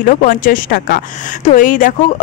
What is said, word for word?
ছিল পঞ্চাশ টাকা। তো এই দেখো